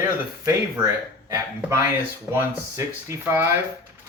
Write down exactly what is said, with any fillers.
They're the favorite at minus one sixty-five.